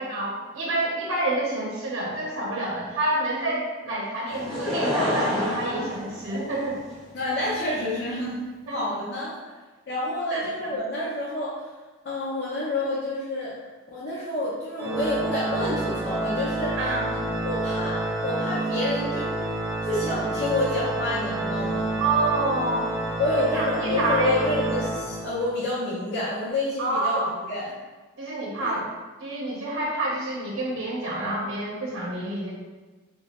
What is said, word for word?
啊，一般一般人就喜欢吃的，这个少不了的。他能在奶茶店做店长，那说明他也喜欢吃。那那确实是好的呢。然后呢，就是我那时候，嗯，我那时候就是我那时候就是我也不敢乱吐槽吧，就是啊，我怕我怕别人就不想听我讲话，你知道吗？哦，我有这种，就是我这种呃，我比较敏感，我内心比较敏哦，感。就是你怕，就是你是害怕，就是你跟别人讲，然后别人不想理你，